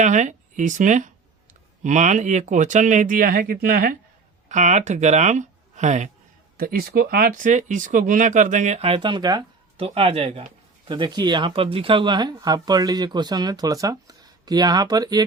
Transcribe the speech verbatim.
क्या है इसमें मान, ये क्वेश्चन में ही दिया है कितना है, आठ ग्राम है। तो इसको आठ से इसको गुना कर देंगे आयतन का तो आ जाएगा। तो देखिए यहाँ पर लिखा हुआ है, आप पढ़ लीजिए क्वेश्चन में थोड़ा सा कि यहाँ पर एक